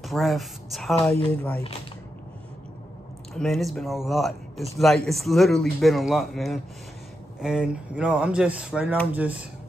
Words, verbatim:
breath, tired, like, man, it's been a lot. It's like, it's literally been a lot, man. And, you know, I'm just, right now, I'm just